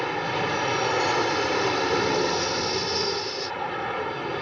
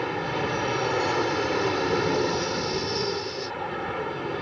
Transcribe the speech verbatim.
(no speech)